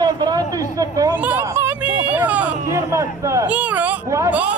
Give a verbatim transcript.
Grandi seconda. Mamma mia! Ora!